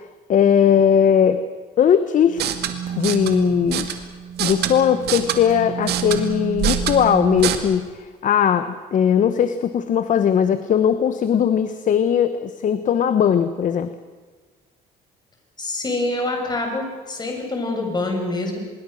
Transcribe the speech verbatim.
É, antes de, do sono, tem que ter aquele ritual meio que, ah, é, não sei se tu costuma fazer, mas aqui eu não consigo dormir sem, sem tomar banho, por exemplo. Sim, eu acabo sempre tomando banho mesmo.